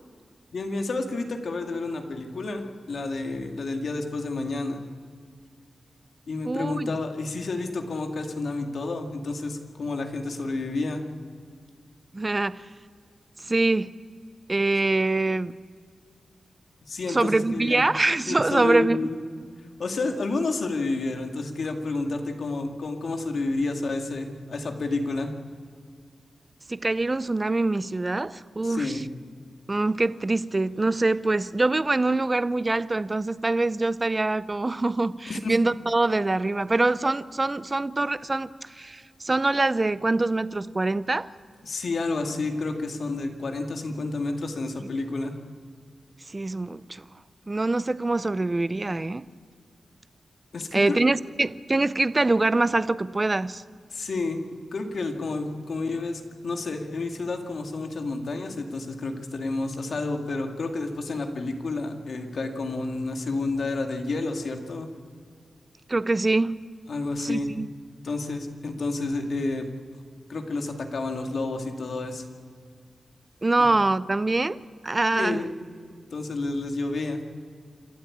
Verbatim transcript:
Bien, bien, sabes que ahorita acabé de ver una película, la de la del día después de mañana, y me Uy, preguntaba, ¿y si se ha visto cómo acá el tsunami y todo? Entonces, ¿cómo la gente sobrevivía? sí. eh, Sí, entonces ¿Sobrevivía? quería, sí, So- sobreviví. sobreviví. O sea, algunos sobrevivieron, entonces quería preguntarte cómo, cómo, cómo sobrevivirías a ese, a esa película. Si cayera un tsunami en mi ciudad, uff, Sí. qué triste. No sé, pues yo vivo en un lugar muy alto, entonces tal vez yo estaría como viendo todo desde arriba. Pero son, son, son torres, son, son olas de ¿cuántos metros? ¿Cuarenta? Sí, algo así, creo que son de cuarenta a cincuenta metros en esa película. Sí, es mucho. No, no sé cómo sobreviviría, ¿eh? Es que Eh, creo, tienes, que- tienes que irte al lugar más alto que puedas. sí, creo que el- como, como vives, no sé, en mi ciudad como son muchas montañas, entonces creo que estaremos a salvo, pero creo que después en la película eh, cae como una segunda era del hielo, ¿cierto? Creo que sí. Algo Sí, sí. así. Entonces, entonces eh, creo que los atacaban los lobos y todo eso. No, también. Ah, Sí, entonces les, les llovía.